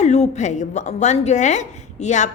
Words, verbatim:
loop है, one जो है ये आप